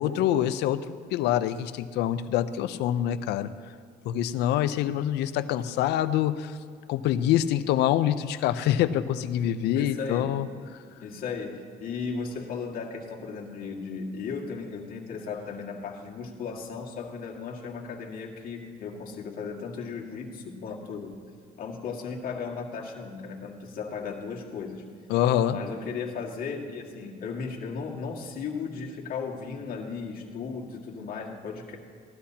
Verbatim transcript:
Outro esse é outro pilar aí que a gente tem que tomar muito cuidado, que é o sono, né, cara. Porque senão aí chega no outro dia, você tá cansado, com preguiça, tem que tomar um litro de café para conseguir viver, Isso aí, então isso aí. E você falou da questão, por exemplo, de, de- eu também, eu tenho interessado também na parte de musculação, só que eu ainda não achei uma academia que eu consiga fazer tanto jiu-jitsu quanto a musculação e pagar uma taxa única, né? Para não precisar pagar duas coisas. Mas eu aham. queria fazer, e assim, eu, me, eu não, não sigo de ficar ouvindo ali estudos e tudo mais no podcast.